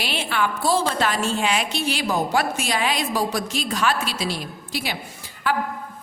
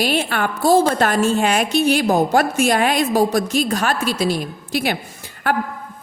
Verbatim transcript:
आपको बतानी है कि ये बहुपद दिया है, इस बहुपद की घात कितनी है। ठीक है, अब